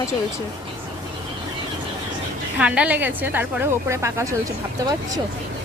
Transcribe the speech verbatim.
চলছে, ঠান্ডা লেগেছে, তারপরে ওপরে পাখা চলছে, ভাবতে পারছো?